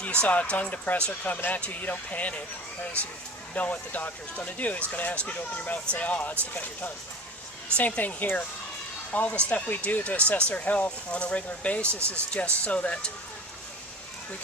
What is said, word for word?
You saw a tongue depressor coming at you, you don't panic, because you know what the doctor's going to do. He's going to ask you to open your mouth and say, ah, it's to cut your tongue. Same thing here. All the stuff we do to assess their health on a regular basis is just so that